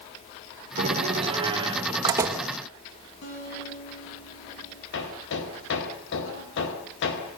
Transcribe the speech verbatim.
(no speech)